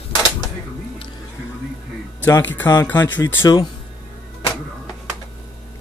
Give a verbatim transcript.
Donkey Kong Country two.